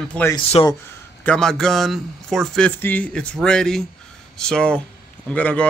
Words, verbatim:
in place. So got my gun four fifty, it's ready. So I'm gonna go